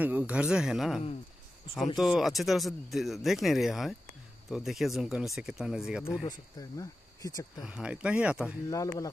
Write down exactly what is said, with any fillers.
घर जो है ना, हम तो अच्छी तरह से देख नहीं रहे हैं, तो देखिए जूम करने से कितना नजदीक आता है, दूर हो सकता है ना, खींच सकता है। हाँ, इतना ही आता है। लाल वाला